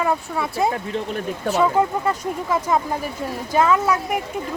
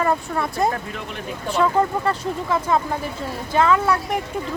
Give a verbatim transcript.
Option আছে, সকল প্রকার সুযোগ আছে আপনাদের জন্য। যার লাগবে একটু